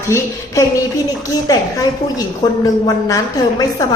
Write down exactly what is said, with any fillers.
ที่เพลงนี้พี่นิกกี้แต่งให้ผู้หญิงคนหนึ่งวันนั้นเธอไม่สบาย